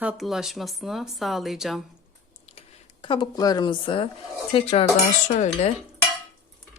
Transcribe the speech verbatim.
tatlılaşmasını sağlayacağım. Kabuklarımızı tekrardan şöyle